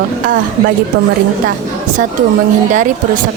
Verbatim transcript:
A. Bagi pemerintah, satu. Menghindari perusakan